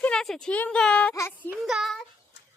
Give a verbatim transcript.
Can I say team God? Team God.